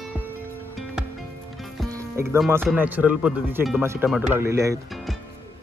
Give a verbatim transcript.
एकदम असं नॅचरल पद्धतीचे एकदम असे टोमॅटो लागलेले आहेत.